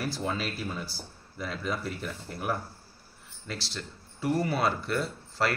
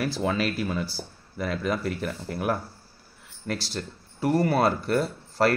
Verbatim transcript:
means one hundred eighty minutes. இதை நான் இப்படி தான் பிரிக்கிறேன். ஓகேங்களா? Next two mark five